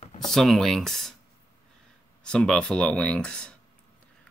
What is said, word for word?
some wings. Some buffalo wings.